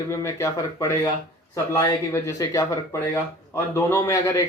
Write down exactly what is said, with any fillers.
में क्या फ़र्क पड़ेगा, सप्लाई की वजह से क्या फ़र्क पड़ेगा, और दोनों में अगर एक